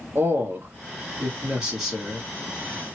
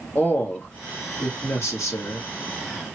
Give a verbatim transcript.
all if necessary.